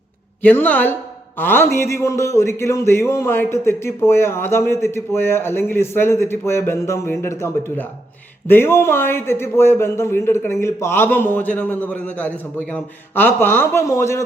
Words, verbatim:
എന്നാൽ ആ നീതി കൊണ്ട് ഒരിക്കലും ദൈവവുമായിട്ട് തെറ്റിപ്പോയ, ആദാമിന് തെറ്റിപ്പോയ അല്ലെങ്കിൽ ഇസ്രായേലിന് തെറ്റിപ്പോയ ബന്ധം വീണ്ടെടുക്കാൻ പറ്റൂല. ദൈവവുമായി തെറ്റിപ്പോയ ബന്ധം വീണ്ടെടുക്കണമെങ്കിൽ പാപമോചനം എന്ന് പറയുന്ന കാര്യം സംഭവിക്കണം. ആ പാപമോചനം